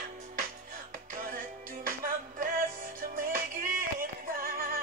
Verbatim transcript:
(no speech)